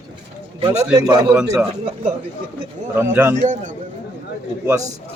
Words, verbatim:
मुस्लिम बांधवांचा रमजान उपवास